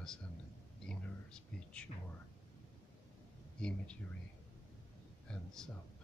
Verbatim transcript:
as an inner speech or imagery ends up